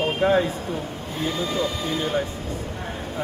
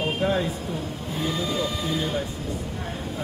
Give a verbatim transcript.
Our guy is to be able to optimize